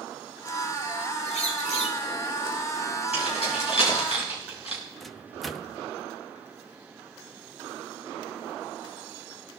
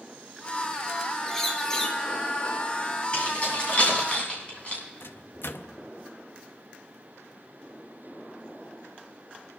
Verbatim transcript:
(no speech)